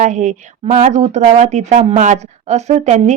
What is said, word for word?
आहे. माज उतरावा तिचा माज असं त्यांनी